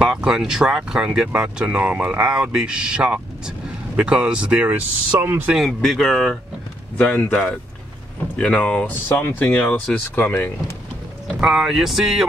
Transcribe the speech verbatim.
back on track and get back to normal. I would be shocked, because there is something bigger than that. You know, something else is coming. Ah, uh, you see, you